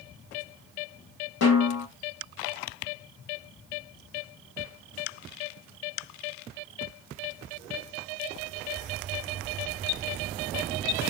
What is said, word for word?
(no speech)